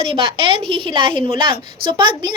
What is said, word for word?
diba? And hihilahin mo lang. So pag